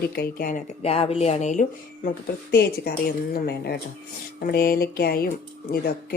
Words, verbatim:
കഴിക്കാനൊക്കെ. രാവിലെ ആണെങ്കിലും നമുക്ക് പ്രത്യേകിച്ച് കറിയൊന്നും വേണ്ട കേട്ടോ. നമ്മുടെ ഏലക്കായും ഇതൊക്കെ